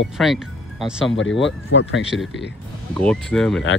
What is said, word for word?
A prank on somebody. What what prank should it be? Go up to them and act